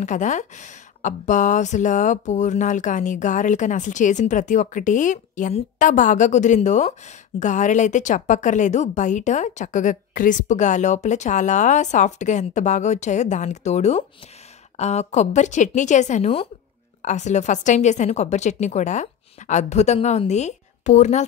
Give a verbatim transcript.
కదా! అబ్బా! అసలు పూర్ణాలు కానీ, గారెలు కానీ అసలు చేసిన ప్రతి ఒక్కటి ఎంత బాగా కుదిరిందో. గారెలైతే చెప్పక్కర్లేదు. బయట చక్కగా క్రిస్ప్‌గా, లోపల చాలా సాఫ్ట్‌గా ఎంత బాగా వచ్చాయో. దానికి తోడు ఆహ్, కొబ్బరి చట్నీ చేశాను. అసలు ఫస్ట్ టైం చేశాను కొబ్బరి చట్నీ కూడా. అద్భుతంగా ఉంది. పూర్ణాలు